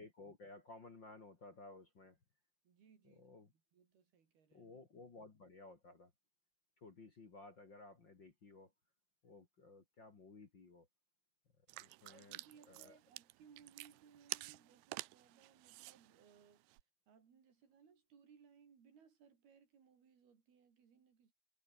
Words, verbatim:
एक हो गया, कॉमन मैन होता था उसमें। जी, जी, तो वो तो सही कह रहे हैं आप। वो वो बहुत बढ़िया होता था। छोटी सी बात अगर आपने देखी हो, वो क- क्या मूवी थी वो, अ, अब जिसमें जी अ, अब अब की मूवीज बहुत ज़्यादा मतलब अ, आपने जैसे कहा ना स्टोरी लाइन बिना सर पैर के मूवीज होती हैं किसी न किसी